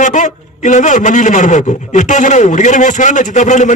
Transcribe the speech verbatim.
ಇಲ್ಲಾಂದ್ರೆ ಅವ್ರ ಮನೆಯಲ್ಲಿ ಮಾಡ್ಬೇಕು. ಎಷ್ಟೋ ಜನ ಹುಡುಗಿಯರಿಗೋಸ್ಕರ ಚಿತ್ತಾಪುರದಲ್ಲಿ